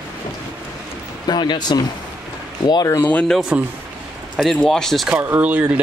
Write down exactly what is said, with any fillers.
Now I got some water in the window from, I did wash this car earlier today.